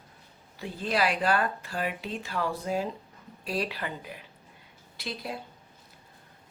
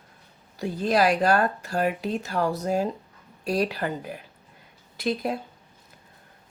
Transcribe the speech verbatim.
तो ये आएगा थर्टी थाउजेंड एट हंड्रेड। ठीक है,